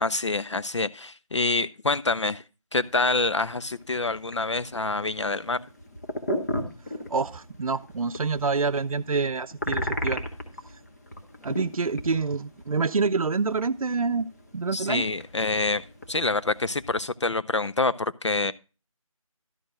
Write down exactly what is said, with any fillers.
Así es, así es. Y cuéntame, ¿qué tal has asistido alguna vez a Viña del Mar? Oh, no, un sueño todavía pendiente de asistir al festival. ¿A ti que, me imagino que lo ven de repente durante el año? Sí, eh, sí, la verdad que sí, por eso te lo preguntaba, porque